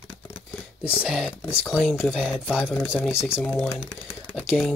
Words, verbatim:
This had this claimed to have had five hundred seventy-six and one, a game